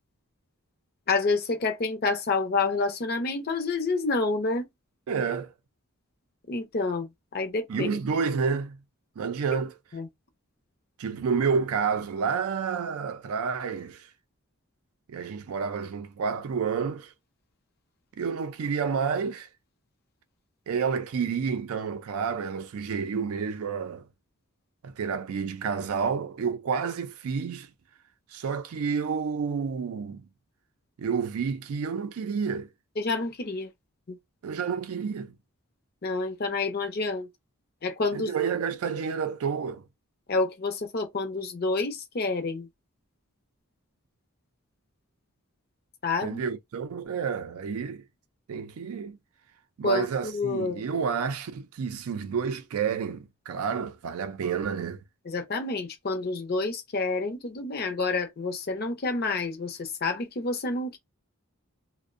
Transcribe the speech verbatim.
Às vezes você quer tentar salvar o relacionamento, às vezes não, né? É. Então, aí E os depende. dois, né? Não adianta. Né? Tipo, no meu caso, lá atrás, e a gente morava junto quatro anos, eu não queria mais, ela queria, então, claro, ela sugeriu mesmo a, a terapia de casal. Eu quase fiz, só que eu, eu vi que eu não queria, Eu já não queria. eu já não queria. Não, então aí não adianta. É quando os- Entendeu? Eu ia gastar dinheiro à toa. é o que você falou, quando os dois querem, sabe? Entendeu? Então, é, aí tem que. Mas assim, Quando eu acho que se os dois querem, claro, vale a pena, né? exatamente, quando os dois querem, tudo bem. Agora você não quer mais, você sabe que você não quer.